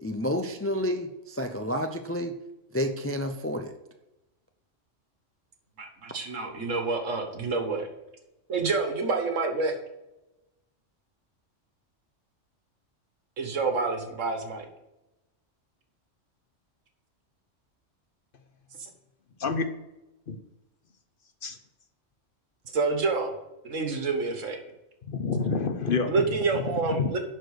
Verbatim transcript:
Emotionally, psychologically, they can't afford it. But, but you know, you know what? Uh, you know what? Hey Joe, you buy your mic back. It's Joe Biles who buys mic. I'm good. So Joe, I need you to do me a favor. Yeah. Look in your arm. Look